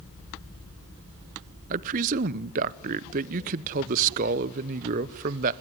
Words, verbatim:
I presume, Doctor, that you could tell the skull of a Negro from that